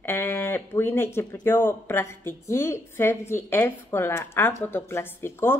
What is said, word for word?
που είναι και πιο πρακτική, φεύγει εύκολα από το πλαστικό,